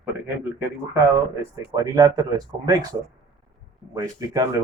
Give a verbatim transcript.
por ejemplo, el que he dibujado, este cuadrilátero es convexo. Voy a explicar luego